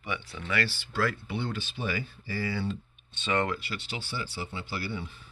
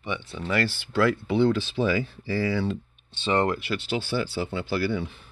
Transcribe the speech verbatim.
But it's a nice bright blue display, and so it should still set itself when I plug it in.